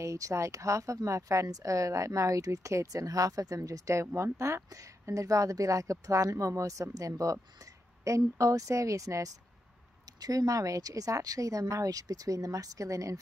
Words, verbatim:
age. Like half of my friends are like married with kids and half of them just don't want that, and they'd rather be like a plant mum or something. But in all seriousness, true marriage is actually the marriage between the masculine and